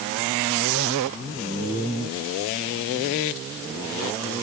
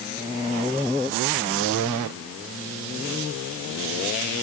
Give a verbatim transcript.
(no speech)